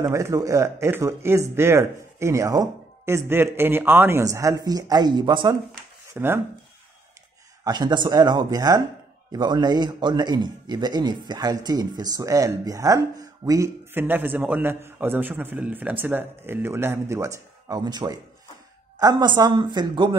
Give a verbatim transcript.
لما قلت له قلت له is there any اهو is there any onions هل فيه اي بصل؟ تمام؟ عشان ده سؤال اهو بهل يبقى قلنا ايه؟ قلنا any يبقى any في حالتين في السؤال بهل وفي النفي زي ما قلنا او زي ما شفنا في, في الامثله اللي قلناها من دلوقتي او من شويه. اما some في الجمله